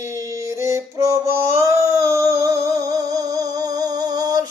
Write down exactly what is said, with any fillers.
রে প্রবাস